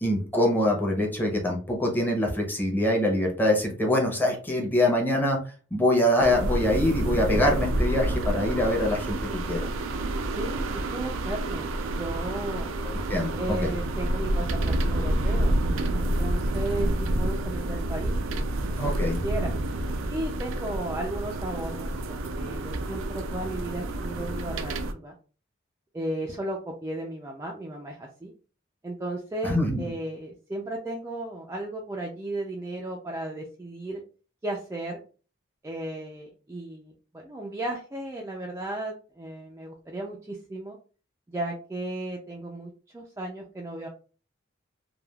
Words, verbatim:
incómoda por el hecho de que tampoco tienes la flexibilidad y la libertad de decirte, bueno, ¿sabes qué? El día de mañana voy a, dar- voy a ir y voy a pegarme este viaje para ir a ver a la gente que quiero. Sí, sí puedo hacerlo. Entiendo, Yo ok. eh, tengo mi pasaporte europeo, entonces sí puedo salir del país Ok, cuando quiera. Y tengo algunos ahorros, porque yo siempre toda mi vida he sido muy ahorrativa. Eh, eso lo copié de mi mamá, mi mamá es así. Entonces, eh, siempre tengo algo por allí de dinero para decidir qué hacer. Eh, y bueno, un viaje, la verdad, eh, me gustaría muchísimo, ya que tengo muchos años que no veo